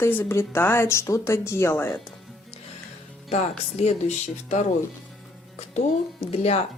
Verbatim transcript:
как-то изобретает, что-то делает. Так, следующий, второй. Кто для